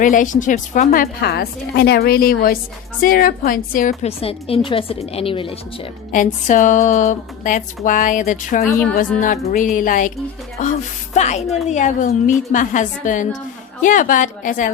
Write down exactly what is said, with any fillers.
relationships from my past, and I really was zero point zero percent interested in any relationship. And so that's why the dream was not really like, oh, finally I will meet my husband. Yeah, but as I